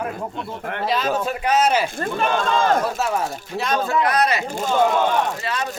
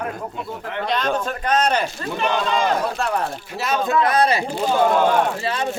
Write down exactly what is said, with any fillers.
ਪੰਜਾਬ ਸਰਕਾਰ ਮੁਰਦਾਬਾਦ, ਪੰਜਾਬ ਸਰਕਾਰ ਮੁਰਦਾਬਾਦ, ਪੰਜਾਬ